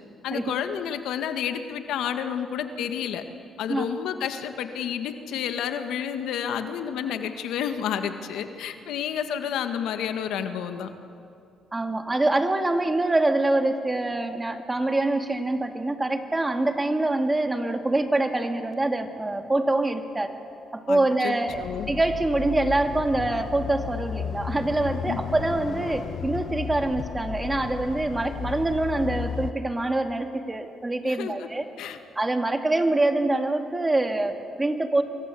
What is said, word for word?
அந்த குழந்தைங்களுக்கு வந்து அத எடுத்து விட்டு ஆடணும்னு கூட தெரியல. அது ஆ. ரொம்ப கஷ்டப்பட்டு இடிச்சு எல்லாரும் விழுந்து, அதுவும் இந்த மாரி நகைச்சுவையா மாறுச்சு. இப்ப நீங்க சொல்றது அந்த மாரியான ஒரு அனுபவம் தான். ஆமா. அது அதுவும் இல்லாம இன்னொரு அதுல ஒரு சி ந காமெடியான விஷயம் என்னன்னு பார்த்தீங்கன்னா, கரெக்ட்டா அந்த டைம்ல வந்து நம்மளோட புகைப்பட கலைஞர் வந்து அத அ ஃபோட்டோவும் எடுத்துட்டாரு. அப்போ இந்த அச்சச்சோ! நிகழ்ச்சி முடிஞ்சு எல்லாருக்கும் அந்த ஃபோட்டோஸ் வரும் இல்லீங்களா? அதுல வந்து அப்பதான் வந்து இன்னும் சிரிக்க ஆரம்பிச்சுட்டாங்க. ஏன்னா, அத வந்து மறக் மறந்துடணும்னு அந்த குறிப்பிட்ட மாணவர் நெனச்சு சொல்லிட்டே இருந்தாரு. அத மறக்கவே முடியாதுன்ற அளவுக்கு பிரிண்ட் போட்டு